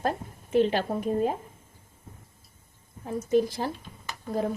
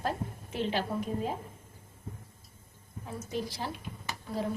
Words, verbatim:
आपण तेल टाकून घेऊया आणि तेल छान गरम